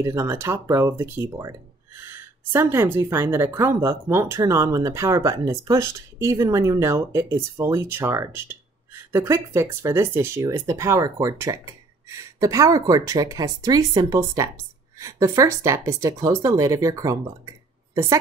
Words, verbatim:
on the top row of the keyboard. Sometimes we find that a Chromebook won't turn on when the power button is pushed, even when you know it is fully charged. The quick fix for this issue is the power cord trick. The power cord trick has three simple steps. The first step is to close the lid of your Chromebook. The second